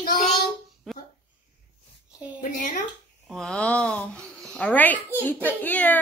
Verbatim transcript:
No. Banana? Wow. All right, eat the ear.